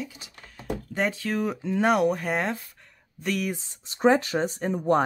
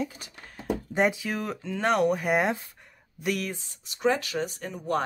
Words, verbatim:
that you now have these scratches in white.